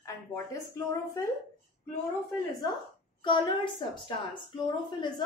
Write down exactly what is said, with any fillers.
And what is chlorophyll? Chlorophyll is a colored substance. Chlorophyll is a